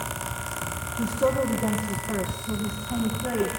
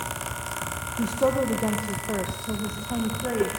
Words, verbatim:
He struggled against it first till his tongue frayed,